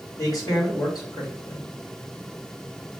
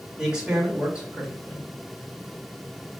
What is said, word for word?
The experiment works great.